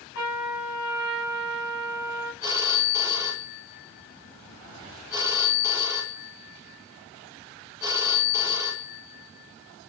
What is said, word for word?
(no speech)